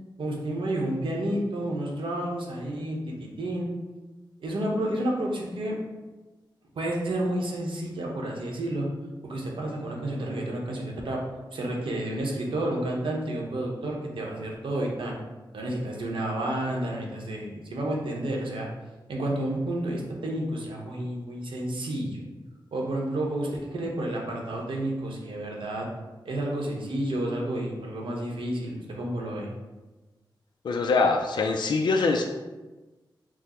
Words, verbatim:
Construimos ahí un pianito, unos drums ahí, tititín. Es una, pro- es una producción que puede ser muy sencilla, por así decirlo, porque usted pasa con una canción de reggaetón, una canción de trap, se requiere de un escritor, un cantante y un productor que te va a hacer todo y tan. No necesitas de una banda, no necesitas de... Si me hago entender, o sea, en cuanto a un punto de vista técnico, sea muy, muy sencillo. O por ejemplo, ¿usted qué cree por el apartado técnico? Si de verdad es algo sencillo, es algo, di- algo más difícil, ¿usted cómo lo ve? Pues o sea, sencillo,